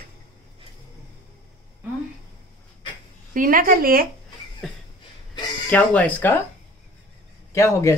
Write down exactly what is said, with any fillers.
रीना का लिए क्या हुआ इसका? क्या हो गया?